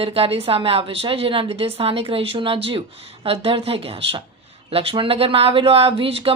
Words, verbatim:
બેદરકારી સામે આવે છે, જેના લીધે સ્થાનિક રહીશોના જીવ અદ્ધર થઈ ગયા છે. લક્ષ્મણનગરમાં આવેલો આ વીજ